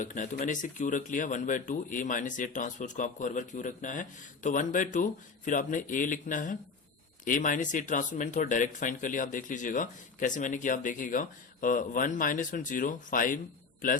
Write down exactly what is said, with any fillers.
रखना है। तो मैंने इसे क्यू रख लिया, one by two A minus A transpose को आपको हर बार क्यू रखना है। तो वन बाय टू फिर आपने ए लिखना है, ए माइनस ए ट्रांसपोज मैंने थोड़ा डायरेक्ट फाइंड कर लिया, आप देख लीजिएगा कैसे मैंने किया, आप देखिएगा one minus one zero, five plus